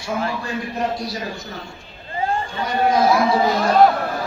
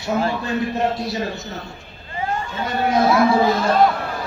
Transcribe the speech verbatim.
সম্পর্ক এমপি প্রার্থী হিসেবে ঘোষণা করছে। সবাই বলেন আলহামদুলিল্লাহ।